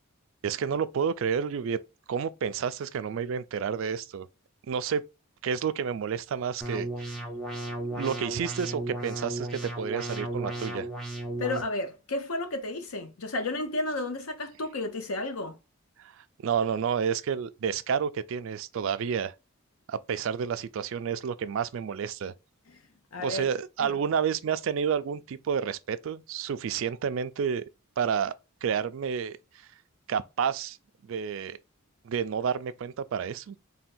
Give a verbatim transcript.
Y es que no lo puedo creer, Juviet. ¿Cómo pensaste que no me iba a enterar de esto? No sé qué es lo que me molesta más que lo que hiciste o que pensaste que te podría salir con la tuya. Pero a ver, ¿qué fue lo que te hice? Yo, o sea, yo no entiendo de dónde sacas tú que yo te hice algo. No, no, no, es que el descaro que tienes todavía, a pesar de la situación, es lo que más me molesta. A O sea, ver, ¿alguna vez me has tenido algún tipo de respeto suficientemente para crearme capaz de, de no darme cuenta para eso?